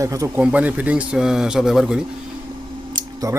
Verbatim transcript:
এখন তো কোম্পানির ফিটিংস সব ব্যবহার করি। তো আমরা